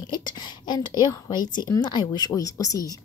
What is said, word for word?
it. And yo, wait, I wish we see